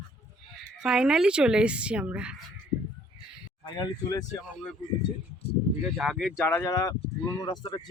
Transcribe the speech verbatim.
Finally চলে এসেছি আমরা ফাইনালি চলে এসেছি আমরা উদয়পুর বিচে। ঠিক আছে, আগের যারা যারা পুরোনো রাস্তাটা